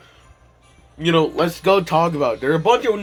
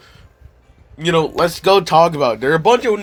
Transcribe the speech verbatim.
you know, let's go talk about it. There are a bunch of